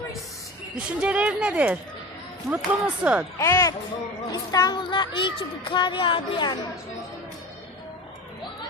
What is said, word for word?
Düşüncelerin nedir? Mutlu musun? Evet. İstanbul'da iyi ki bir kar yağdı yani.